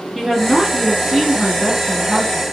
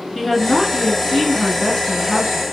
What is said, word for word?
He had not yet seen her dressed in khaki.